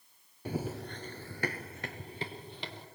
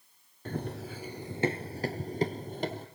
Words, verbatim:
(no speech)